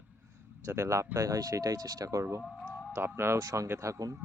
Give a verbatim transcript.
যাতে লাভটাই হয় সেটাই চেষ্টা করব। তো আপনারাও সঙ্গে থাকুন।